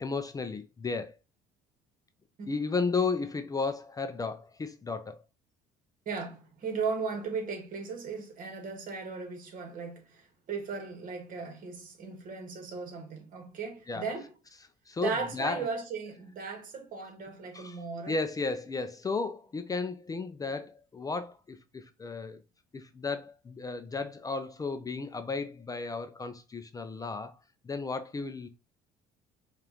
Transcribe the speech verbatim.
emotionally there, Mhm. even though if it was her da- his daughter. Yeah, he don't want to be take places is another side or which one like prefer like uh, his influences or something. Okay, Yeah. then S- so that's why you that, are saying that's the point of like a moral. yes, yes, yes. So you can think that what if if uh, if that uh, judge also being abide by our constitutional law, then what he will